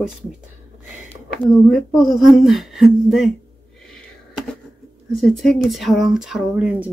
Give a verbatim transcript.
있습니다. 너무 예뻐서 샀는데 사실 책이 저랑 잘 어울리는지